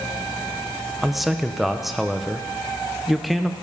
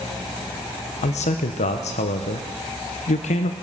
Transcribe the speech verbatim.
On second thoughts, however, you can't